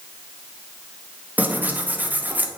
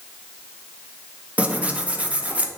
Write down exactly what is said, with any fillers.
(no speech)